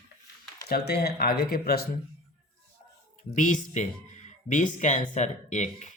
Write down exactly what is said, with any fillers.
चलते हैं आगे के प्रश्न बीस पे। बीस का आंसर एक,